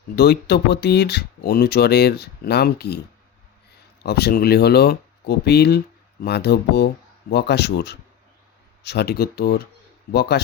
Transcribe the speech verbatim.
দৈত্যপতির অনুচরের নাম কি? অপশানগুলি হলো কপিল, মাধব্য, বকাসুর। সঠিক উত্তর বকাসুর।